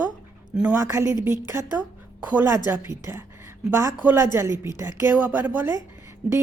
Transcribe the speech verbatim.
নোয়াখালীর বিখ্যাত খোলা জা পিঠা বা খোলা জালি পিঠা, কেউ আবার বলে